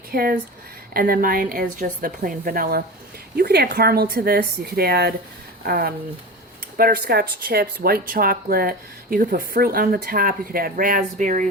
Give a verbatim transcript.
his, and then mine is just the plain vanilla. You could add caramel to this. You could add um, butterscotch chips, white chocolate. You could put fruit on the top. You could add raspberries.